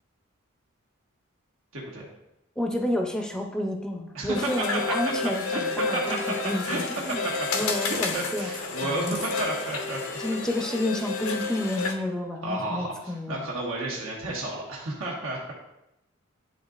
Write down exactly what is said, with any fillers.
对不对？我觉得有些时候不一定，有些人安全的长大了，但是不一定，人人有限。就是这个世界上不一定有那么多完好美好好，那聪明的人。可能我认识的人太少了。